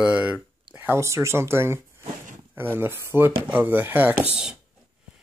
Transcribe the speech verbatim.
the house or something. And then the flip of the hex